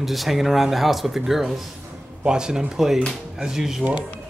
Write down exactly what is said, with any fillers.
I'm just hanging around the house with the girls, watching them play as usual.